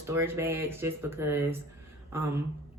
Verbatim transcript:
storage bags just because um